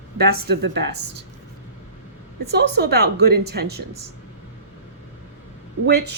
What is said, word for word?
best of the best. It's also about good intentions, which